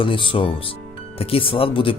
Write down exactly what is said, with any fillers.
соус. Такий салат буде